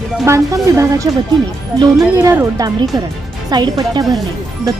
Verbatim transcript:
बांधकाम विभागाच्या वतीने लोणंदनिरा रोड डांबरीकरण, साईड पट्ट्या भरणे,